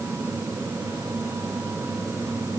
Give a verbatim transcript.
(no speech)